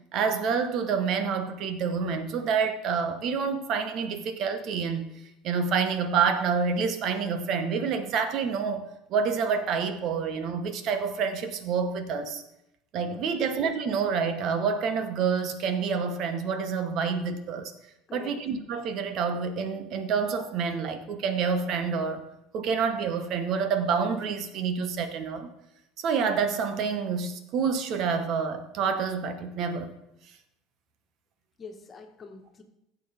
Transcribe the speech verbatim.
as well to the men how to treat the women, so that uh, we don't find any difficulty in you know finding a partner, or at least finding a friend. We will exactly know what is our type, or you know which type of friendships work with us. Like we definitely know, right, uh, what kind of girls can be our friends, what is our vibe with girls, but we can never figure it out with, in in terms of men, like who can be our friend or who cannot be our friend, what are the boundaries we need to set and all. So yeah, that's something schools should have uh, taught us, but it never. Yes, I completely